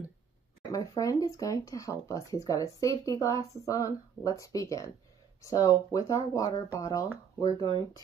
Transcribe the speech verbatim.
My friend is going to help us. He's got his safety glasses on. Let's begin. So with our water bottle, we're going